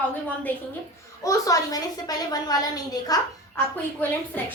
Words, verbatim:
आओगे वो हम देखेंगे। ओ सॉरी, मैंने इससे पहले वन वाला नहीं देखा, आपको इक्विवेलेंट फ्रैक्शन